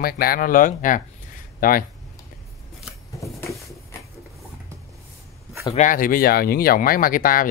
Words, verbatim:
mát đá nó lớn ha. Rồi thực ra thì bây giờ những dòng máy Makita